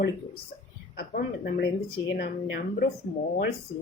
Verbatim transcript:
Molecules. അപ്പം നമ്മൾ എന്ത് ചെയ്യണം? Number of moles